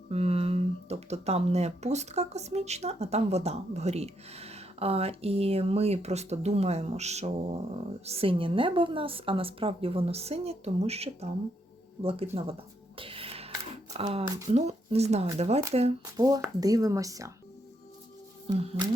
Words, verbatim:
тобто там не пустка космічна, а там вода вгорі. І ми просто думаємо, що синє небо в нас, а насправді воно синє, тому що там блакитна вода. А, ну, не знаю, давайте подивимося. Угу.